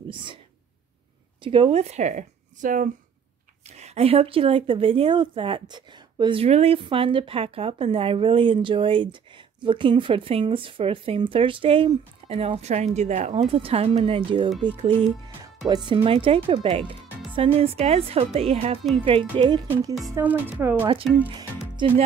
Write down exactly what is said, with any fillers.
to go with her. So I hope you liked the video. That was really fun to pack up, and I really enjoyed looking for things for Theme Thursday, and I'll try and do that all the time when I do a weekly What's in My Diaper Bag. So anyways, guys, hope that you have a great day. Thank you so much for watching.